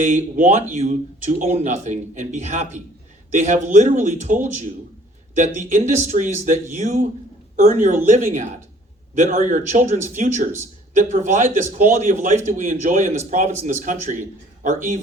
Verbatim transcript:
They want you to own nothing and be happy. They have literally told you that the industries that you earn your living at, that are your children's futures, that provide this quality of life that we enjoy in this province and this country, are evil.